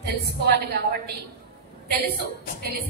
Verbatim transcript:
తెలుసుకోవాలి కాబట్టి తెలుసు తెలిసి